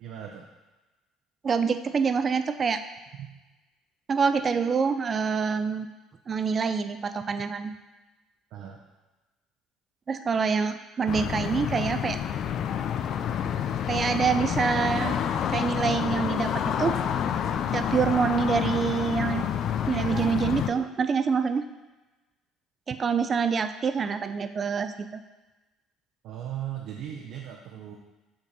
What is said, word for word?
Gimana tuh? Nggak objektif aja, maksudnya tuh kayak, kan kalau kita dulu um, menilai ini patokannya kan. Nah. Terus kalau yang merdeka ini kayak apa ya? Kayak ada bisa kayak nilai yang didapat itu tidak pure murni dari yang nilai ujian-ujian gitu. Ngerti nggak sih maksudnya? Kayak kalau misalnya dia aktif, nah dapat nilai plus gitu. Oh, jadi dia nggak perlu